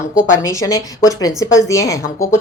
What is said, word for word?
हमको परमेश्वर ने कुछ प्रिंसिपल्स दिए हैं, हमको कुछ